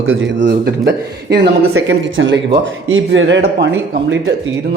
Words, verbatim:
ഒക്കെ ചെയ്ത് തീർത്തിട്ടുണ്ട്. ഇനി നമുക്ക് സെക്കൻഡ് കിച്ചണിലേക്ക് പോകാം. ഈ പെരയുടെ പണി കംപ്ലീറ്റ് തീരുന്ന